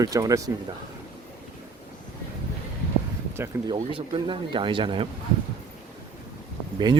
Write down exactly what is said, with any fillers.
결정을 했습니다. 자, 근데 여기서 끝나는 게 아니잖아요. 메뉴